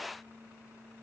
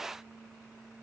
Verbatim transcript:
(no speech)